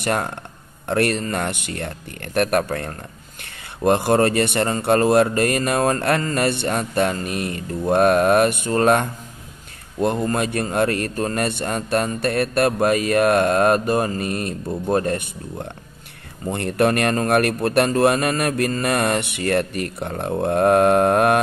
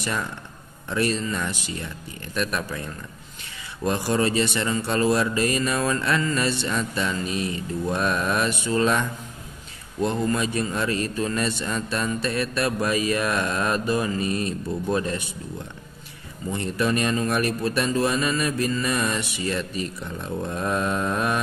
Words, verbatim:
sya'rin nasihati eta tapailna. Wa kharaja sareng kaluar deui naon an-naz'atani dua sulah wa huma jeung ari itu naz'atan ta eta bayadoni bobodas dua muhitoni anu ngaliputan duanana bin nasihati kalawan